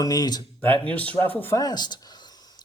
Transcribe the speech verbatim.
need bad news to travel fast.